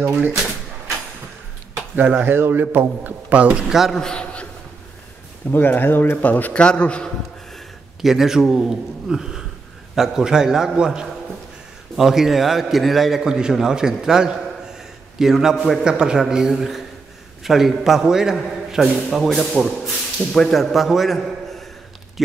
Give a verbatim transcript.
Doble, garaje doble para pa dos carros. Tenemos garaje doble para dos carros. Tiene su la cosa del agua. Vamos a generar, tiene el aire acondicionado central. Tiene una puerta para salir, salir para afuera, salir para afuera por, se puede entrar para afuera.